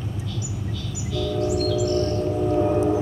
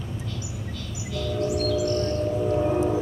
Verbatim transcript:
(no speech)